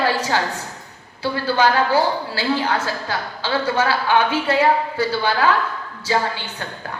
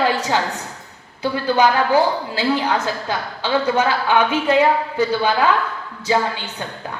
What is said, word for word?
By chance तो फिर दोबारा वो नहीं आ सकता, अगर दोबारा आ भी गया फिर दोबारा जा नहीं सकता।